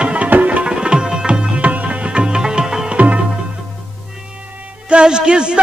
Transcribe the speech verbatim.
कश्क